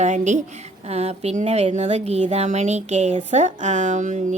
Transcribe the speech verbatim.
Anti. പിന്നെ വരുന്നത് Geethamani K S,